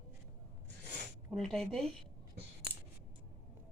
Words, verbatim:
উল্টাই দেই।